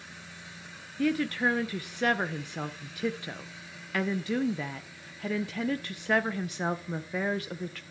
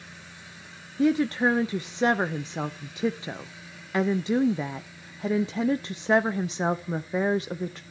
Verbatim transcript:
He had determined to sever himself from Tifto, and in doing that had intended to sever himself from affairs of the